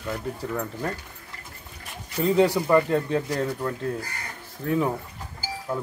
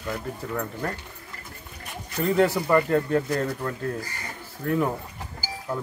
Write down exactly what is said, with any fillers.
ప్రకటించిన వెంటనే తెలుగుదేశం పార్టీ అభ్యర్థి అయినటువంటి శ్రీను